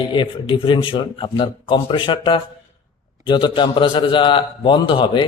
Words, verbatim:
F differentiation আপনার কম্প্রেসারটা যত টেম্পারেচারে যা বন্ধ হবে